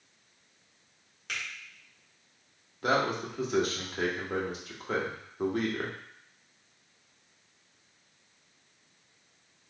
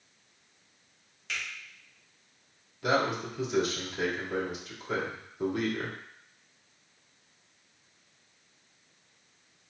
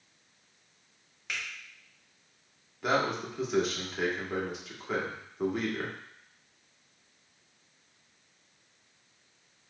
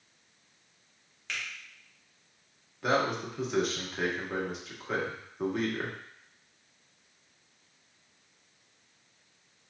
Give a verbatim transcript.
That was the position taken by Mister Clinton, the leader.